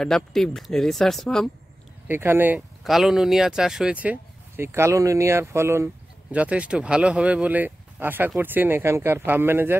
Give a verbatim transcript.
Adaptive research farm. এখানে কালো নুনিয়া চাষ হয়েছে। এই কালো নুনিয়ার ফলন যথেষ্ট ভালো হবে বলে আশা করছেন এখানকার ফার্ম ম্যানেজার।